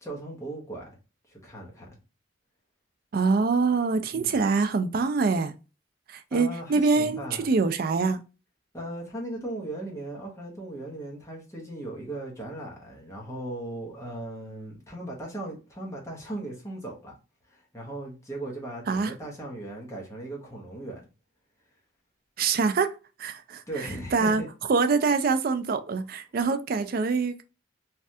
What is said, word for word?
交通博物馆去看了看。哦，听起嗯，来很棒哎。哎，呃，那还行边具体吧。有啥呀？呃，它那个动物园里面，奥克兰动物园里面，它是最近有一个展览，然后，嗯、他们把大象，他们把大象给送走了，然后结果就把整个啊，大象园改成了一个恐龙园。啥？对，把活的大象送走了，然后改成了一个。